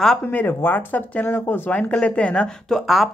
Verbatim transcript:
आप मेरे WhatsApp channel को ज्वाइन कर लेते हैं ना, तो आप